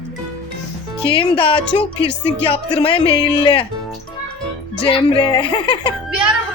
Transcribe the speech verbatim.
Kim daha çok piercing yaptırmaya meyilli? Cemre. Bir ara